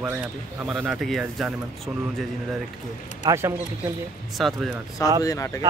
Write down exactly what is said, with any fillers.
हमारा यहाँ पे हमारा नाटक है आज जाने मन सोनू रुंजिया जी ने डायरेक्ट किया। आज शाम को कितने बजे? सात बजे नाटक सात बजे नाटक है।